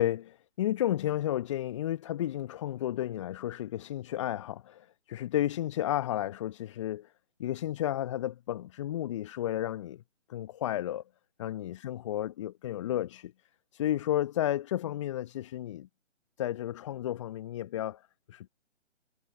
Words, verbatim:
对，因为这种情况下，我建议，因为它毕竟创作对你来说是一个兴趣爱好，就是对于兴趣爱好来说，其实一个兴趣爱好它的本质目的是为了让你更快乐，让你生活有更有乐趣。所以说在这方面呢，其实你在这个创作方面，你也不要就是